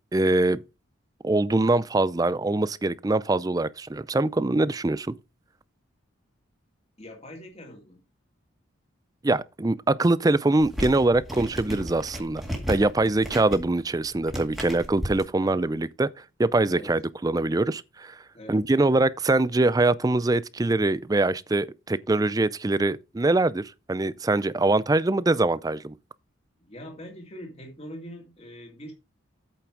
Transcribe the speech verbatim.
e, olduğundan fazla, yani olması gerektiğinden fazla olarak düşünüyorum. Sen bu konuda ne düşünüyorsun? Yapay zekanın mı? Ya m- akıllı telefonun genel olarak konuşabiliriz aslında. Ha, yapay zeka da bunun içerisinde tabii ki. Hani akıllı telefonlarla birlikte yapay zekayı Evet. da kullanabiliyoruz. Hani Evet. genel olarak sence hayatımıza etkileri veya işte teknoloji etkileri nelerdir? Hani sence avantajlı mı dezavantajlı mı? Ya bence şöyle teknolojinin e, bir